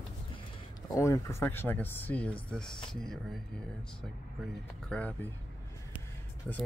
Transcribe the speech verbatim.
The only imperfection I can see is this seat right here. It's like pretty crappy.